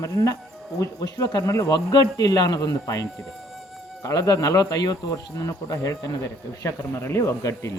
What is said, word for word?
ಮರನ್ನ ವಿಶ್ವಕರ್ಮರಲ್ಲಿ ಒಗ್ಗಟ್ಟಿಲ್ಲ ಅನ್ನೋದೊಂದು ಪಾಯಿಂಟ್ ಇದೆ. ಕಳೆದ ನಲವತ್ತೈವತ್ತು ವರ್ಷದಿಂದ ಕೂಡ ಹೇಳ್ತಾನೆ ಇದ್ದಾರೆ, ವಿಶ್ವಕರ್ಮರಲ್ಲಿ ಒಗ್ಗಟ್ಟಿಲ್ಲ.